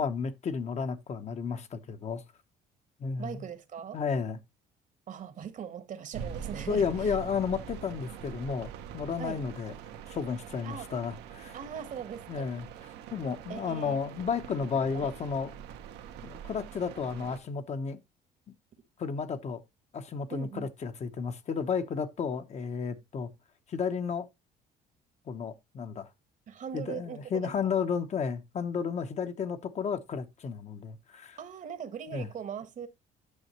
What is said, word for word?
まあ、めっきり乗らなくはなりましたけど、えバイクですか？ええああ、バイクも持ってらっしゃるんですえいや、ね。いや、あの、持ってたんですけども、乗らないはい。ので処分しちゃいましあた。あ、ああ、そうですか。ええでも、えあの、バイクの場合は、その、クラッチだと、あの、足元に、車だと足元にクラッうんうん。チがついてますけど、バイクだと、えーっと、左の、この、なんだ、ハンドルのとこですか？左ハンドルの、えハンドルの左手のところがクラッチなので、ああ、なんかぐりぐりえこう回す。